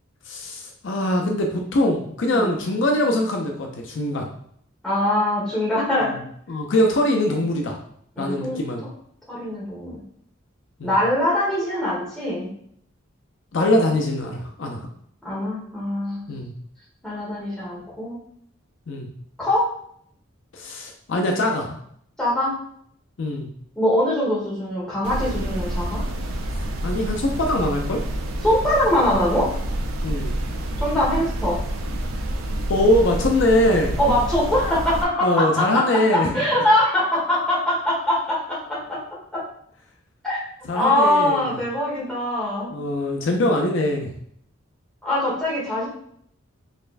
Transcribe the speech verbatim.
아, 근데 보통 그냥 중간이라고 생각하면 될 것 같아. 중간. 아, 중간. 어, 어, 그냥 털이 있는 동물이다. 라는 음, 느낌은. 터, 털 있는 동물. 음. 날라다니지는 않지? 날라다니지는 않아. 않아. 않아? 아, 음. 날라다니지 않고. 음. 커? 아니야, 작아. 작아? 음. 뭐 어느 정도 수준으로? 강아지 수준으로 작아? 아니, 한 손바닥 나갈걸? 손바닥만 하다고? 음. 정답 햄스터. 오, 맞췄네. 어, 맞췄어? 어, 잘하네. 아, 잘하네. 대박이다. 어, 젬병 아니네. 아, 갑자기 자신